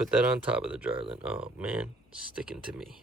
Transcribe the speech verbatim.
Put that on top of the jar then. Oh man, it's sticking to me.